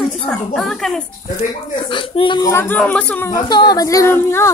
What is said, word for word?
Ano kami? Nandun masama to. Badlan na.